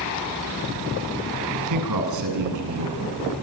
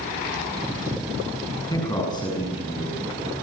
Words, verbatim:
Che cosa? Ti chiedo.